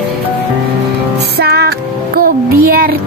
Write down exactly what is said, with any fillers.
Sa cubierta.